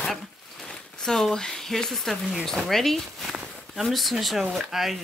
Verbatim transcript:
Um, so here's the stuff in here. So ready? I'm just going to show what I